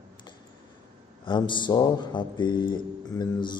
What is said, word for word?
I'm so happy من